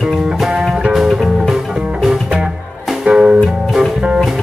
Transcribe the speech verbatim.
(no speech)